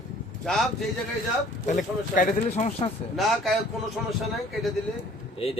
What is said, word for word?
যাব, যে জায়গায় যাব। তাহলে কেটে দিলে সমস্যা আছে? না, কোনো সমস্যা নাই, কেটে দিলে।